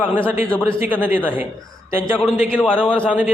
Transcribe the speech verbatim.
मागण्यासाठी जबरदस्ती करण्यात येत आहे. त्यांच्याकडून देखील वारंवार सांगण्यात